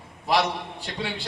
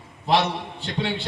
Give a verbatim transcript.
వారు చెప్పిన విషయం